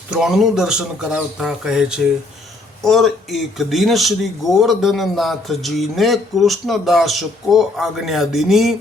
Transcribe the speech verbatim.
ત્રણનું દર્શન કરાવતા કહે છે, और एक दिन श्री गोवर्धन नाथ जी ने कृष्णदास को आज्ञा दीनी